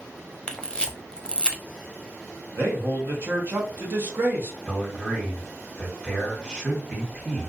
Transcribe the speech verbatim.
They hold the church up to disgrace. They'll agree that there should be peace